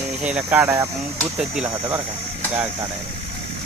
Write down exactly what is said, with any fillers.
ह्याला काढाय आपण गुत्तच दिला होता बरं का, गाळ काढायला.